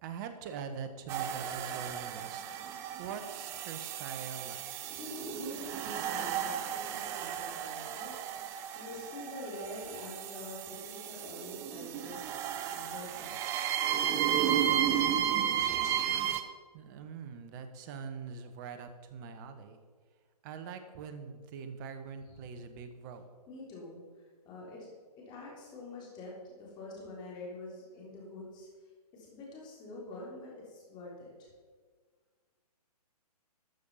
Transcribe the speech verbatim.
I have to add that to my ever-growing list. What's her style like? Mm, that sounds right up to my alley. I like when the environment plays a big role. Me too. Uh, it it adds so much depth. The first one I read was In the Woods. It's a bit of slow burn, but it's worth it.